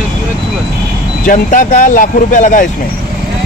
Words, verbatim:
जनता का लाखों रुपया लगा इसमें।